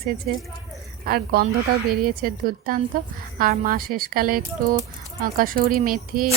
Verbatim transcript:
এসেছে আর গন্ধটাও বেরিয়েছে দুর্দান্ত। আর মা শেষকালে একটু কসুরি মেথি